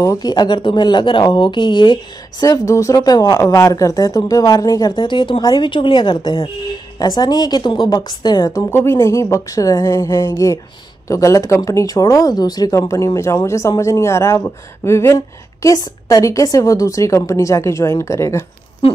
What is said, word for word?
हो कि अगर तुम्हें लग रहा हो कि ये सिर्फ दूसरों पे वार करते हैं, तुम पे वार नहीं करते हैं, तो ये तुम्हारी भी चुगलियाँ करते हैं। ऐसा नहीं है कि तुमको बख्शते हैं, तुमको भी नहीं बख्श रहे हैं ये। तो गलत कंपनी छोड़ो, दूसरी कंपनी में जाओ। मुझे समझ नहीं आ रहा अब विवियन किस तरीके से वो दूसरी कंपनी जाके ज्वाइन करेगा।